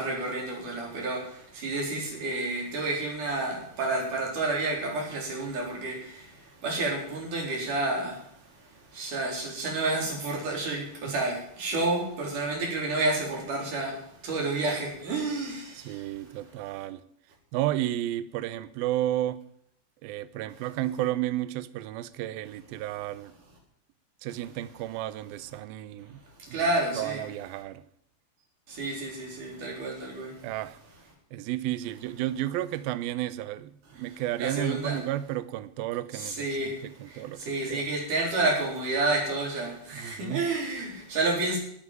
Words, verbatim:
recorriendo por todos lados, pero si decís, eh, tengo que elegir una para, para toda la vida, capaz que la segunda, porque va a llegar un punto en que ya, ya, ya, ya no voy a soportar, yo, o sea, yo personalmente creo que no voy a soportar ya todos los viajes. Sí, total. No, y por ejemplo, eh, por ejemplo acá en Colombia hay muchas personas que literal se sienten cómodas donde están y claro, no van sí. a viajar. Sí, sí, sí, sí, tal cual, tal cual. Ah, es difícil. Yo, yo, yo creo que también esa, me quedaría en el mismo lugar, pero con todo lo que necesite, sí, con todo lo que sí, sí, hay que tener toda la comodidad y todo ya. Uh-huh. Ya lo pienso,